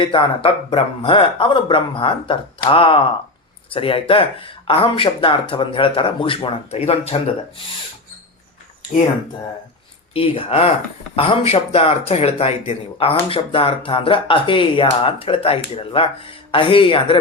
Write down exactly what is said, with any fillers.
ತಾನ ತದ್ ಬ್ರಹ್ಮ, ಅವನು ಬ್ರಹ್ಮ ಅಂತ ಅರ್ಥ. ಸರಿ ಆಯ್ತಾ? ಅಹಂ ಶಬ್ದ ಅರ್ಥವಂದು ಹೇಳ್ತಾರ, ಮುಗಿಸ್ಬೋಣ ಅಂತ. ಇದೊಂದು ಚಂದದ ಏನಂತ, ಈಗ ಅಹಂ ಶಬ್ದ ಅರ್ಥ ಹೇಳ್ತಾ ಇದ್ದೀರಿ ನೀವು. ಅಹಂ ಶಬ್ದ ಅರ್ಥ ಅಂದ್ರೆ ಅಹೇಯ ಅಂತ ಹೇಳ್ತಾ ಇದ್ದೀರಲ್ವಾ. ಅಹೇಯ ಅಂದ್ರೆ